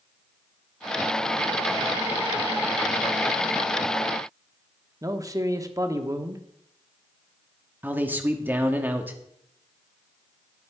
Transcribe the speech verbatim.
No serious body wound. How they sweep down and out.